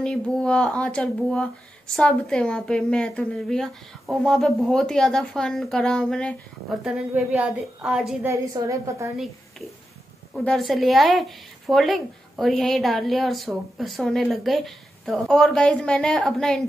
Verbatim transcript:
बुआ, आंचल बुआ सब थे वहाँ पे, मैं तनुज भैया, और वहाँ पे बहुत ही ज़्यादा फन करा हमने। और तनुज भैया भी आदि आज इधर ही सो रहे, पता नहीं उधर से ले आए फोल्डिंग और यहीं डाल लिया और सो सोने लग गए। तो और गाइज मैंने अपना